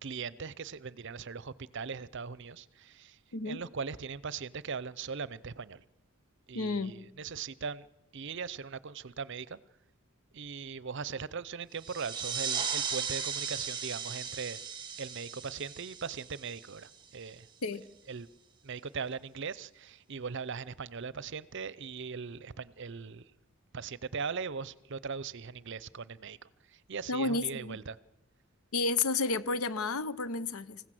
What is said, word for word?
clientes que se vendrían a ser los hospitales de Estados Unidos, en los cuales tienen pacientes que hablan solamente español y mm. necesitan ir y hacer una consulta médica y vos haces la traducción en tiempo real, sos el, el puente de comunicación, digamos, entre el médico paciente y paciente médico, ¿verdad? Eh, sí. El médico te habla en inglés y vos le hablas en español al paciente y el, el paciente te habla y vos lo traducís en inglés con el médico y así no, es un ida y vuelta. ¿Y eso sería por llamadas o por mensajes?